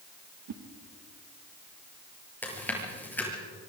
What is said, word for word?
(no speech)